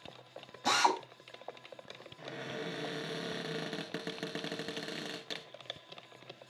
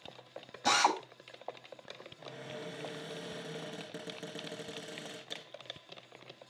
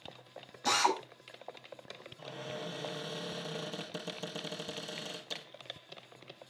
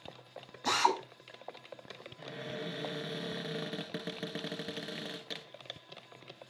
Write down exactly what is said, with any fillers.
(no speech)